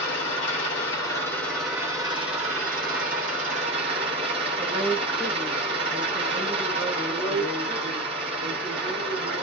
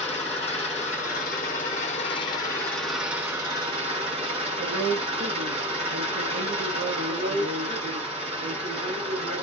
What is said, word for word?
Thank you.